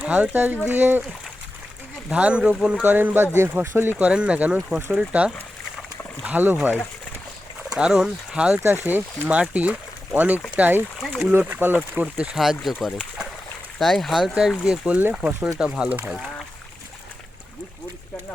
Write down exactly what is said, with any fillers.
হাল চাষ দিয়ে ধান রোপণ করেন বা যে ফসলই করেন না কেন ফসলটা ভালো হয়, কারণ হাল চাষে মাটি অনেকটাই উলট পালট করতে সাহায্য করে, তাই হাল চাষ দিয়ে করলে ফসলটা ভালো হয়।